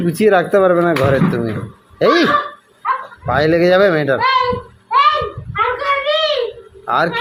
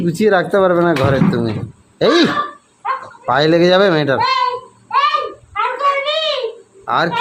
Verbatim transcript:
গুছিয়ে রাখতে পারবে না ঘরের তুমি। এই পায়ে লেগে যাবে মেয়েটার। আর